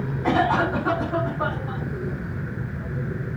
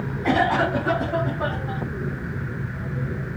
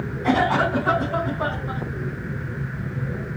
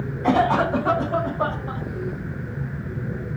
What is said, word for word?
(no speech)